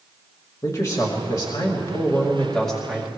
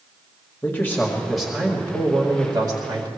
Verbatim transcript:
Rid yourself of this. I am full of oil and dust. I